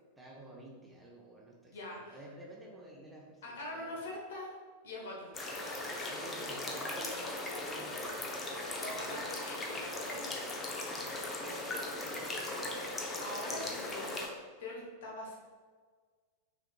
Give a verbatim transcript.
Estaba como a veinte algo, no estoy Ya. segura. De depende como de de las versiones. Agarran una oferta y es GOTY. Ahora creo que estabas